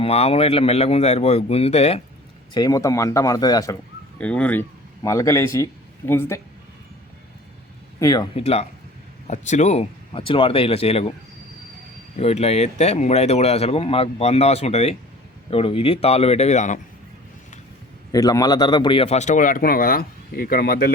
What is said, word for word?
మామూలుగా ఇట్లా మెల్లగా సరిపోదు, గుంజితే చెయ్యి మొత్తం మంట మడుతుంది. అసలు చూడుర్రి, మలకలేసి గుంజితే ఇగో ఇట్లా అచ్చులు అచ్చులు పడతాయి ఇట్లా చేయలకు. ఇగో ఇట్లా వేస్తే మూడైతే కూడా అసలు మనకు బందోబస్తు ఉంటుంది. ఇప్పుడు ఇది తాళ్ళు పెట్టే విధానం. ఇట్లా మళ్ళీ తర్వాత ఇప్పుడు ఇక ఫస్ట్ కూడా కట్టుకున్నాం కదా, ఇక్కడ మధ్యలో